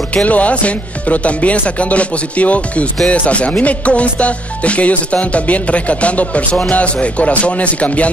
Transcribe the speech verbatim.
por qué lo hacen, pero también sacando lo positivo que ustedes hacen. A mí me consta de que ellos están también rescatando personas, eh, corazones y cambiando